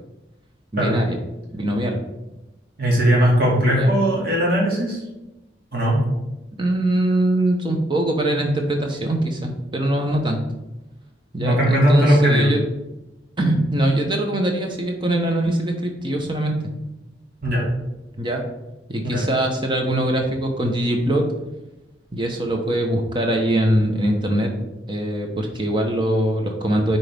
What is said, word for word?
Claro. Binaria, binomial. ¿Y sería más Ya. complejo el análisis? ¿O no? Mm, un poco para la interpretación quizás, pero no, no tanto. No Ya, cambia tanto el entonces objetivo. yo, no, yo te recomendaría seguir con el análisis descriptivo solamente. Ya, Ya. Y ya. quizás hacer algunos gráficos con ggplot y eso lo puedes buscar ahí en, en internet, eh, porque igual lo- los comandos